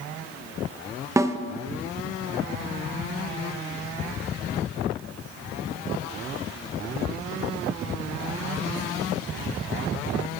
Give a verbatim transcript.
(no speech)